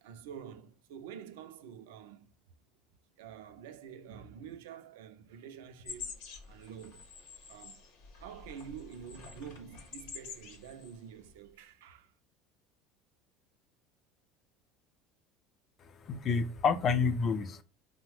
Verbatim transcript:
and so on. So when it comes to um, uh, let's say um, mutual um, relationship and love, um, how can you you know grow with this person without losing yourself? Okay, how can you grow with